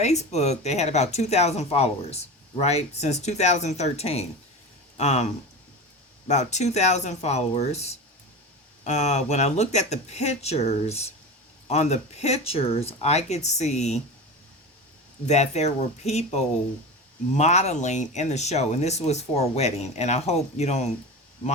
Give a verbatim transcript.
Facebook, they had about two thousand followers, right? Since two thousand thirteen. Um, about two thousand followers. Uh, when I looked at the pictures, on the pictures, I could see that there were people modeling in the show. And this was for a wedding. And I hope you don't